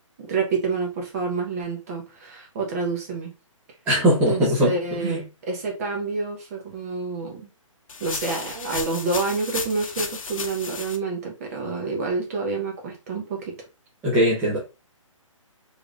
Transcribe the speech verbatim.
repítemelo por favor más lento o tradúceme. Entonces, ese cambio fue como, no sé, a, a los dos años creo que me fui acostumbrando realmente, pero igual todavía me cuesta un poquito. Ok, entiendo.